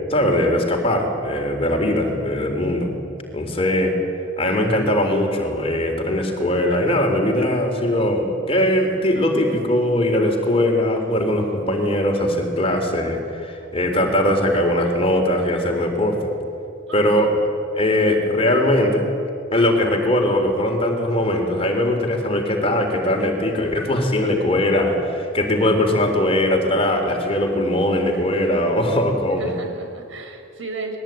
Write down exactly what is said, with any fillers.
¿sabes? De, de escapar eh, de la vida, de- del mundo. Entonces, a mí me encantaba mucho eh, estar en la escuela. Y nada, mi vida ha sido que, ti- lo típico, ir a la escuela, jugar con los compañeros, hacer clases, eh, tratar de sacar buenas notas y hacer deporte. Pero eh, realmente, en lo que recuerdo, porque fueron tantos momentos, a mí me gustaría saber qué tal, qué tal de ti, qué, qué tú hacías en la escuela, qué tipo de persona tú eras, tú eras la, la chica de los pulmones de la escuela o cómo. Sí, de hecho.